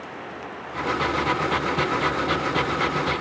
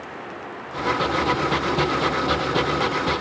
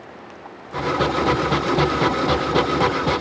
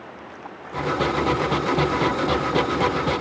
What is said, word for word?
(no speech)